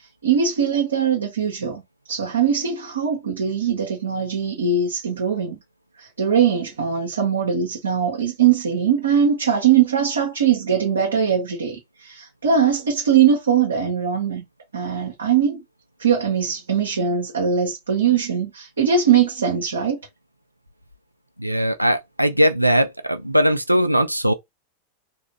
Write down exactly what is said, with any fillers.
E Vs feel like they're the future. So, have you seen how quickly the technology is improving? The range on some models now is insane, and charging infrastructure is getting better every day. Plus, it's cleaner for the environment. And I mean, fewer emis- emissions, uh, less pollution. It just makes sense, right? Yeah, I I get that, uh, but I'm still not sold.